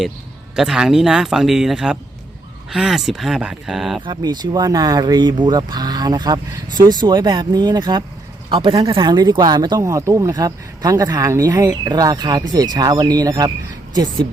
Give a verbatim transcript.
กระถางนี้นะฟังดีๆนะครับห้าสิบห้าบาทครับครับมีชื่อว่านารีบูรพานะครับสวยๆแบบนี้นะครับเอาไปทั้งกระถางเลยดีกว่าไม่ต้องห่อตุ้มนะครับทั้งกระถางนี้ให้ราคาพิเศษเช้าวันนี้นะครับเจ็ดสิบ